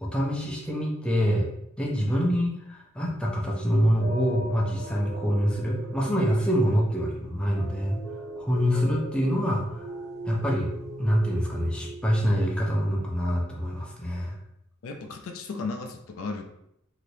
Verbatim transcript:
お試ししてみて、で、自分に合った形のものを、まあ、実際に購入する。まあ、そんな安いものっていうわけでもないので、購入するっていうのが、やっぱり、なんていうんですかね、失敗しないやり方なのかなと思いますね。やっぱ形とか長さとかある